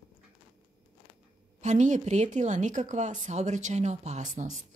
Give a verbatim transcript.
Pa nije prijetila nikakva saobraćajna opasnost.